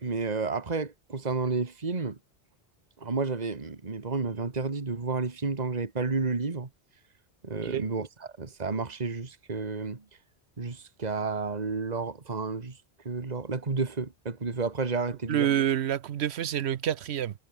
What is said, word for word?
Mais euh, après, concernant les films, alors moi j'avais, mes parents ils m'avaient interdit de voir les films tant que j'avais pas lu le livre. Ok. Euh, mais bon, ça, ça a marché jusque, jusqu'à lors, enfin, jusque lors, la Coupe de Feu. La Coupe de Feu. Après, j'ai arrêté de lire. Le, la Coupe de Feu, c'est le quatrième.